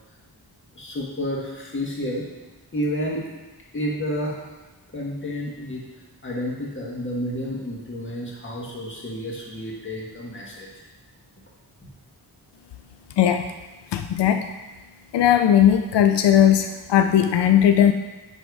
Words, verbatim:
superficial. Even if the content is identical, the medium influences how so serious we take a message. Yeah, that in a many cultures are the antidote